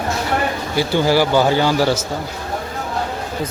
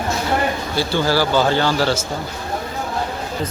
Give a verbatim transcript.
ਇੱਥੋਂ ਹੈਗਾ ਬਾਹਰ ਜਾਣ ਦਾ ਰਸਤਾ।